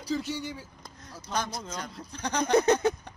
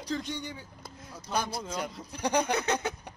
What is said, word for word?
Türkiye'nin gemi... Tam tutacağım.